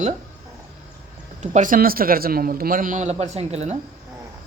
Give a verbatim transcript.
तू परेशान नसतं करायचं मामाला, तू मला मामाला परेशान केलं ना.